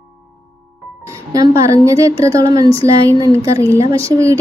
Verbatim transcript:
ഞാൻ പറഞ്ഞത് എത്രത്തോളം മനസ്സിലായി എന്ന് എനിക്കറിയില്ല, പക്ഷെ വീഡിയോ